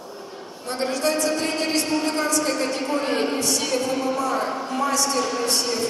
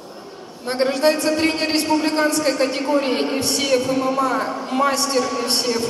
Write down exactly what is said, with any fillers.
Награждается тренер республиканской категории ай эф си эф ММА, мастер ай эф си эф